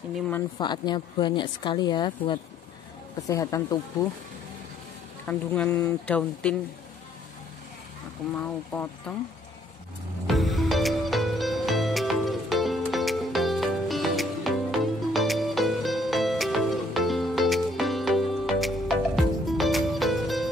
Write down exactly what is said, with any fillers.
Ini manfaatnya banyak sekali ya buat kesehatan tubuh. Kandungan daun tin aku mau potong.